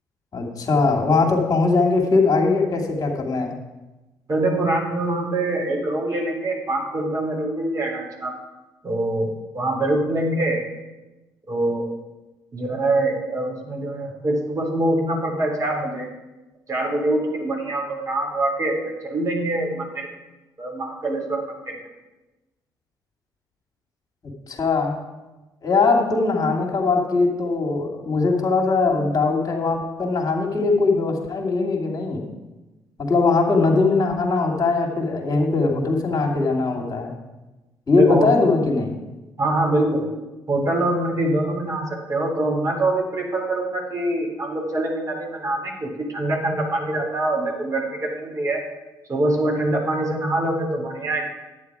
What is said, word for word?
अच्छा, वहां तक पहुंच जाएंगे, फिर आगे कैसे क्या करना है? वैसे तो रात में वहाँ पे एक रूम ले लेंगे, पाँच सौ रुपये में रूम मिल जाएगा अच्छा। तो वहाँ पे रुक लेंगे। तो जो है अ, उसमें जो है फिर सुबह सुबह उठना पड़ता है चार बजे। चार बजे उठ के बढ़िया हम लोग नहा धोवा के फिर चल देंगे मंदिर में, अ, महाकालेश्वर मंदिर में। अच्छा यार, तुम नहाने का बात किए तो मुझे थोड़ा सा डाउट है, वहां पर नहाने के लिए कोई व्यवस्थाएं मिलेंगी कि नहीं? मतलब वहां पर नदी में नहाना होता है या फिर यहीं पे होटल से नहा के जाना होता है? ये देखो, पता है तुम्हें कि नहीं? हाँ हाँ बिल्कुल, होटल और नदी दोनों में नहा सकते हो। तो मैं तो अभी प्रेफर करूंगा कि हम लोग चलेंगे नदी में नहाने, क्योंकि ठंडा ठंडा पानी रहता है और देखो गर्मी का दिन भी है। सुबह सुबह ठंडा पानी से नहा लोगे तो बढ़िया